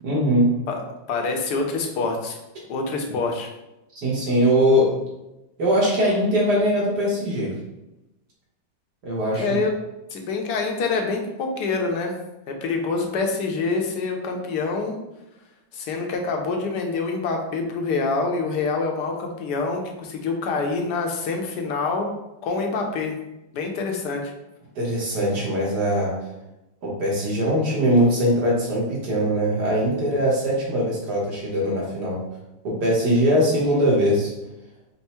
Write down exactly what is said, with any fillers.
Uhum. Pa- parece outro esporte. Outro esporte. Sim, sim. Eu, eu acho que a Inter vai ganhar do P S G. Eu acho. É, eu- se bem que a Inter é bem pipoqueiro, né? É perigoso o P S G ser o campeão, sendo que acabou de vender o Mbappé pro Real e o Real é o maior campeão que conseguiu cair na semifinal com o Mbappé. Bem interessante. Interessante, mas a, o P S G é um time muito sem tradição e pequeno, né? A Inter é a sétima vez que ela tá chegando na final. O P S G é a segunda vez.